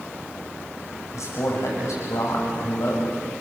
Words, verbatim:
His forehead was broad and low.